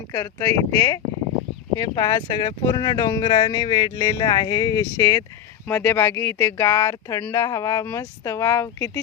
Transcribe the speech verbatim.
करतो इथे हे पहा सगळं पूर्ण डोंगराने वेढलेलं आहे हे शेत मध्यभागी इथे गार थंड हवा मस्त वाव किती